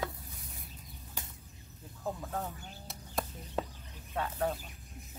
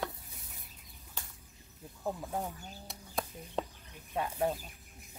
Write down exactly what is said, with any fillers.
không mà đâm xạ đâm